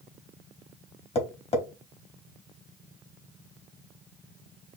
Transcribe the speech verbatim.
(no speech)